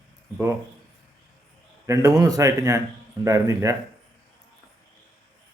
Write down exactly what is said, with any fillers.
അപ്പോൾ രണ്ട് മൂന്ന് ദിവസമായിട്ട് ഞാൻ ഉണ്ടായിരുന്നില്ല.